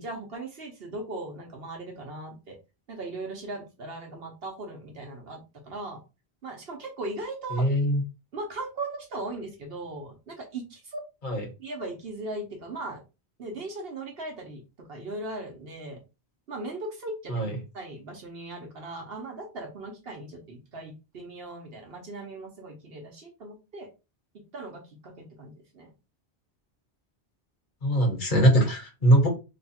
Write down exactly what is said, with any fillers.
じゃあ他にスイーツどこをなんか回れるかなって、なんかいろいろ調べてたら、なんかマッターホルンみたいなのがあったから、まあしかも結構意外と、えー、まあ観光の人は多いんですけど、なんか行きづらい、はい、言えば行きづらいっていうか、まあ、ね、電車で乗り換えたりとかいろいろあるんで、まあめんどくさいっちゃめんどくさい場所にあるから、はい、あ、まあだったらこの機会にちょっと一回行ってみようみたいな、街並みもすごい綺麗だしと思って行ったのがきっかけって感じですね。そうなんですね。なんか、のぼ